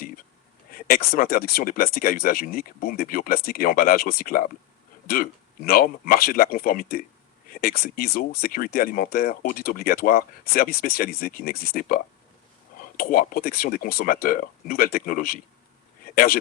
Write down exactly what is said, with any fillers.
Extrême interdiction des plastiques à usage unique, boom des bioplastiques et emballages recyclables. deux. Normes, marché de la conformité. Ex I S O, sécurité alimentaire, audit obligatoire, services spécialisés qui n'existaient pas. trois. Protection des consommateurs, nouvelles technologies. R G